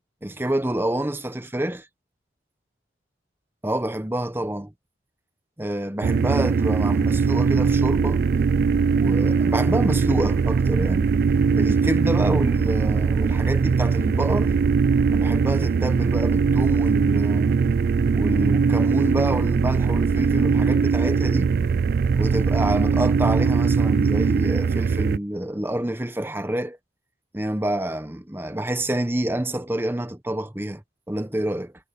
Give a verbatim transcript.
الكبد والقوانص بتاعت الفراخ. اه بحبها طبعا. أه بحبها تبقى مع مسلوقة كده في شوربة، وبحبها مسلوقة أكتر يعني. الكبدة بقى وال- والحاجات دي بتاعت البقر، أنا بحبها تتبل بقى بالثوم وال- والكمون بقى والملح والفلفل والحاجات بتاعتها دي، وتبقى متقطع عليها مثلا زي فلفل القرن، فلفل حراق. يعني ب- بحس يعني دي أنسب طريقة إنها تتطبخ بيها، ولا أنت إيه رأيك؟